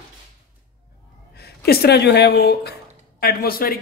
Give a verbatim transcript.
किस तरह जो है वो एटमॉस्फेरिक